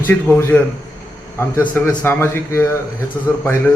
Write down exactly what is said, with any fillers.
वंचित बहुजन आमच्या सगळे सामाजिक ह्याचं जर पाहिलं